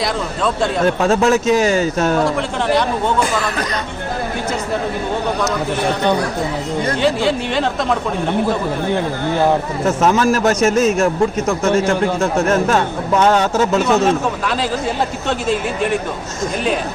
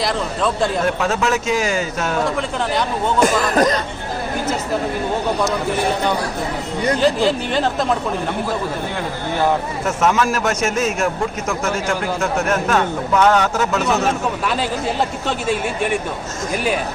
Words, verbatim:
ಯಾರು ಜವಾಬ್ದಾರಿ ಯಾರು? ಪದಬಳಕೆ ಪದಬಳಕೆ ನಾನು ಯಾರು ಹೋಗೋ ಬರೋ ಅಂತಿಲ್ಲ, ಟೀಚರ್ಸ್ ಯಾರು ನೀನು ಹೋಗೋ ಬರೋ ಅಂತ ಹೇಳಿಲ್ಲ. ನಾವು ಏನು ಏನು ನೀವೇನು ಅರ್ಥ ಮಾಡ್ಕೊಂಡಿದ್ದೀರಿ? ನಮ್ಗೆ ಗೊತ್ತಿಲ್ಲ. ಸಾಮಾನ್ಯ ಭಾಷೆಯಲ್ಲಿ ಈಗ ಬೂಟ್ ಕಿತ್ತೋಗ್ತದೆ, ಚಪ್ಪಲಿ ಕಿತ್ತೋಗ್ತದೆ ಅಂತ ಆ ಥರ ಬಳಸೋದು. ನಾನೇ ಎಲ್ಲ ಕಿತ್ತೋಗಿದೆ ಇಲ್ಲಿ ಅಂತ ಹೇಳಿದ್ದು. ಎಲ್ಲಿ